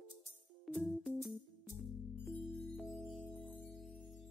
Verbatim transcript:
(no speech)